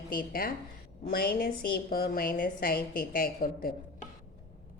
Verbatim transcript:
theta minus e power minus I theta equal to